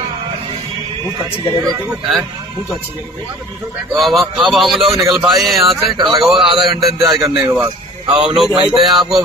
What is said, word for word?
बहुत अच्छी जगह बैठे वो है, बहुत अच्छी जगह बैठे। तो अब अब हम लोग निकल पाए हैं यहाँ से, लगभग आधा घंटा इंतजार करने के बाद अब हम लोग मिलते हैं आपको।